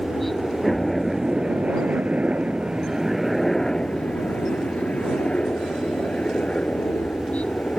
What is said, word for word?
(no speech)